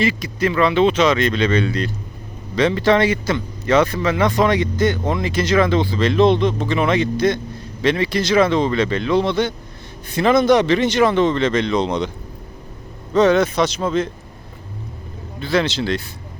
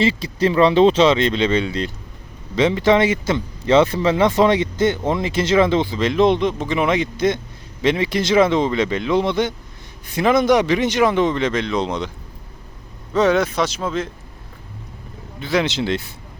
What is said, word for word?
İlk gittiğim randevu tarihi bile belli değil. Ben bir tane gittim. Yasin benden sonra gitti. Onun ikinci randevusu belli oldu. Bugün ona gitti. Benim ikinci randevu bile belli olmadı. Sinan'ın da birinci randevu bile belli olmadı. Böyle saçma bir düzen içindeyiz.